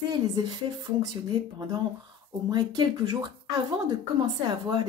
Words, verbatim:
les effets fonctionner pendant au moins quelques jours avant de commencer à avoir